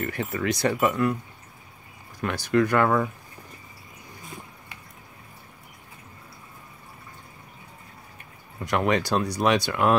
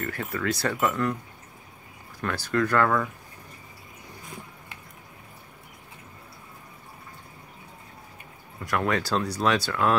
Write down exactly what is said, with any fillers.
hit the reset button with my screwdriver. Which I'll wait till these lights are on.